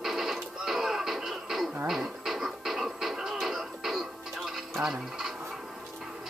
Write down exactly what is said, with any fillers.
Alright. Got him.